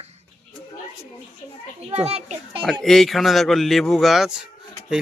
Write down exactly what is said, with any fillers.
আর এইখানে দেখো লেবু গাছ।